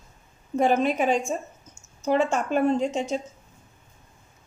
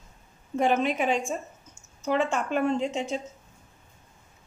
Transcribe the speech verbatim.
गरम नाही करायचं, थोडं तापलं म्हणजे त्याच्यात